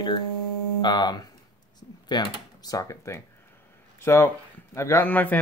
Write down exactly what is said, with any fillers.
um, fan socket thing. So I've gotten my fan